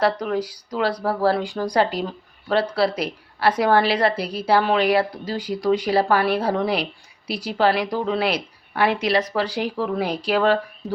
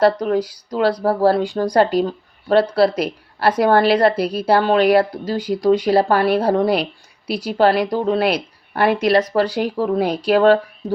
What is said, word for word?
तर तुळस तुळस भगवान विष्णूंसाठी व्रत करते. असे मानले जाते की त्यामुळे या दिवशी तुळशीला पाणी घालू नये, तिची पाने तोडू नयेत आणि तिला स्पर्शही करू नये. केवळ